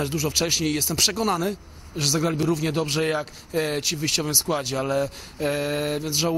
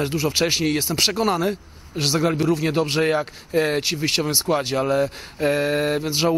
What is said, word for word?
dużo wcześniej i jestem przekonany, że zagraliby równie dobrze jak e, ci w wyjściowym składzie, ale e, więc żałuję.